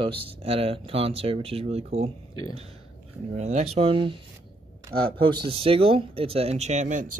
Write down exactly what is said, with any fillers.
post at a concert, which is really cool. Yeah. The next one, uh, Post is Sigil. It's an enchantment.